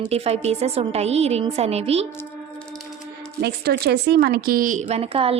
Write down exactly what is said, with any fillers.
Twenty five pieces ఉంటాయి ఈ rings అనేవి. నెక్స్ట్ వచ్చేసి మనకి వెనకాల